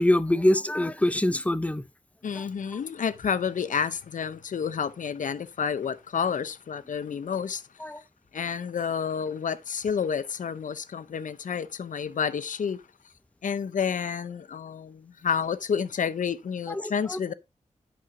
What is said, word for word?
your biggest uh, questions for them? Mm-hmm. I'd probably ask them to help me identify what colors flatter me most and uh, what silhouettes are most complementary to my body shape, and then um, how to integrate new trends with them.